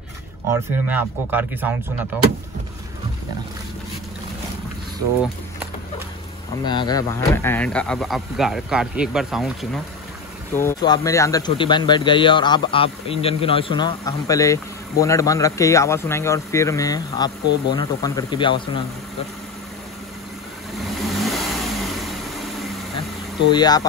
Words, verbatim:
और फिर मैं आपको कार की साउंड सुनाता हूँ, है ना। सो अब मैं आ गया बाहर एंड अब आप कार की एक बार साउंड सुनो। तो तो आप मेरे अंदर छोटी बहन बैठ गई है और अब आप इंजन की नॉइज़ सुनो। हम पहले बोनट बंद रख के ही आवाज़ सुनाएंगे और फिर मैं आपको बोनट ओपन करके भी आवाज़ सुनाऊंगा। तो ये आप